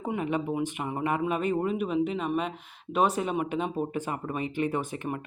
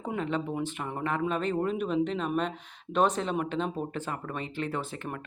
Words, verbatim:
நல்லா phone strong ஆகும். நார்மலாகவே உளுந்து வந்து நம்ம தோசையில் மட்டும்தான் போட்டு சாப்பிடுவோம், இட்லி தோசைக்கு மட்டும்.